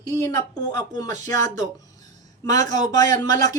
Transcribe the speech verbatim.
hina po ako masyado. Mga kaubayan, malaki